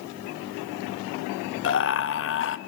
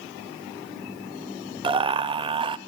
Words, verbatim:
Ah.